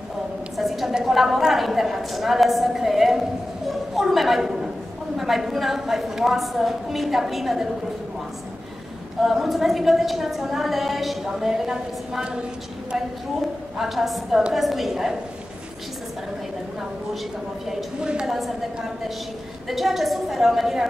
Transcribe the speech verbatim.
să zicem, de colaborare internațională, să creăm o lume mai bună. O lume mai bună, mai frumoasă, cu mintea plină de lucruri frumoase. Mulțumesc Bibliotecii Naționale și doamnei Elena Terziman în principiu pentru această găzduire și să sperăm că e de bun augur și că vor fi aici multe lansări de carte și de ceea ce suferă omenirea